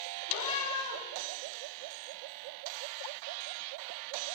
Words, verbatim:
(no speech)